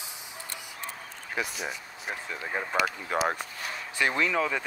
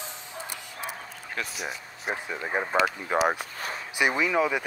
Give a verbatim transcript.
That's it. That's it. I got a barking dogs. See, we know that